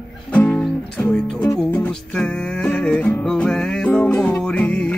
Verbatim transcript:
Твоето уста е лено море.